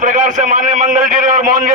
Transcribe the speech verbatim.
प्रकार से माननीय मंगल जी ने और मोहन जी